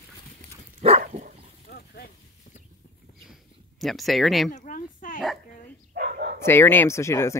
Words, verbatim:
Yep, say your name. On the wrong side, girlie. Say your name so she doesn't.